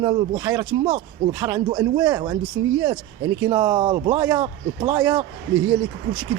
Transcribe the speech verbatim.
البحيره تما، والبحر عنده انواع وعنده سميات، يعني كاينه البلايا البلايا اللي هي اللي كلشي